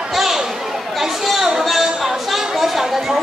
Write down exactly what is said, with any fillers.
对，感谢我们宝山国小的同